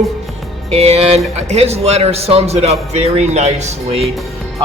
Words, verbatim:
And his letter sums it up very nicely.